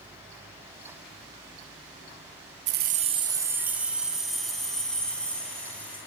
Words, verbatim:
(no speech)